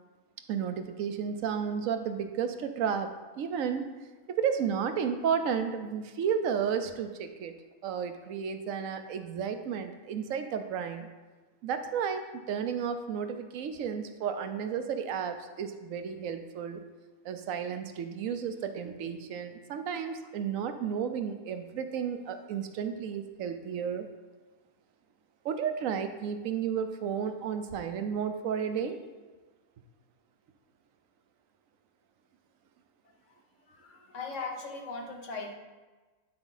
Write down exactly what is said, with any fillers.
The notification sounds are the biggest trap. Even if it is not important, we feel the urge to check it. Uh, it creates an uh, excitement inside the brain. That's why turning off notifications for unnecessary apps is very helpful. Uh, silence reduces the temptation. Sometimes uh, not knowing everything uh, instantly is healthier. Would you try keeping your phone on silent mode for a day? I actually want to try